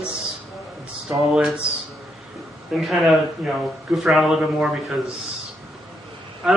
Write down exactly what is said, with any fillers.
install it, then kind of, you know, goof around a little bit more because